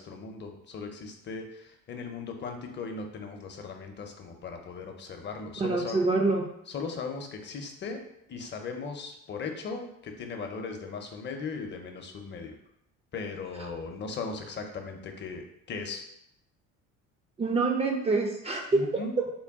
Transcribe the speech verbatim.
nuestro mundo, solo existe en el mundo cuántico y no tenemos las herramientas como para poder observarlo. Solo, para observarlo. Sabemos, solo sabemos que existe y sabemos por hecho que tiene valores de más un medio y de menos un medio, pero no sabemos exactamente qué, qué es. No inventes.